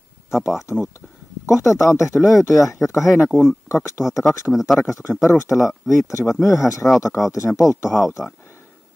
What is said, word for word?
tapahtunut. Kohteelta on tehty löytöjä, jotka heinäkuun kaksituhattakaksikymmentä tarkastuksen perusteella viittasivat myöhäisrautakautiseen polttohautaan.